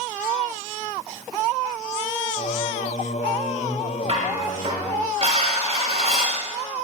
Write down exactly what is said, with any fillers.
(no speech)